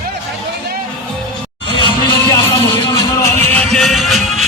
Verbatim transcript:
આપણી વચ્ચે આપણા મોટેરા મહેમાનો આવી રહ્યા છે.